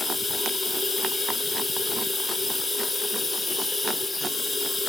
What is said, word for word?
(no speech)